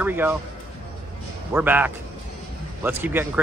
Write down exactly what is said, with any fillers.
Here we go. We're back. Let's keep getting crazy.